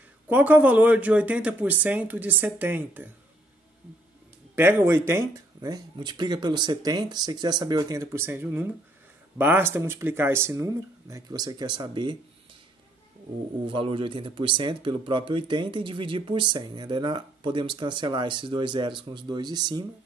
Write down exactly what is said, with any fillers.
Qual que é o valor de oitenta por cento de setenta? Pega o oitenta, né? Multiplica pelo setenta. Se você quiser saber oitenta por cento de um número, basta multiplicar esse número, né, que você quer saber, o, o valor de oitenta por cento pelo próprio oitenta e dividir por cem. Né? Daí nós podemos cancelar esses dois zeros com os dois de cima